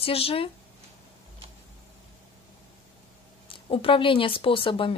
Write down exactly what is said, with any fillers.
чертежи. Управление способами